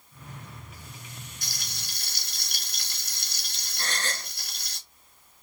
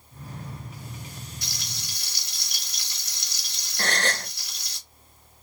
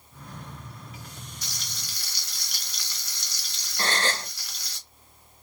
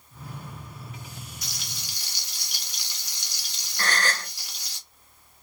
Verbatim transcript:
(no speech)